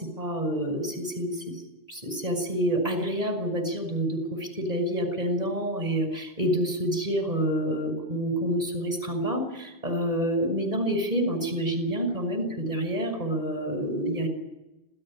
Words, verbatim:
C'est pas, heu, c'est c'est c'est c'est c'est assez, heu, agréable, on va dire, de de profiter de la vie à pleines dents et heu et de se dire, heu, qu'on qu'on ne se restreint pas. Heu, mais dans les faits, ben, tu imagines bien quand même que derrière, heu, il y a